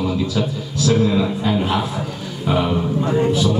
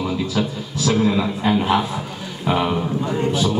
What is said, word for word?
संबंधित छ, seven and half